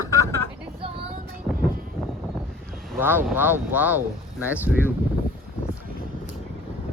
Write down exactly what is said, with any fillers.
It is all my dad. Wow, wow, wow. Nice view.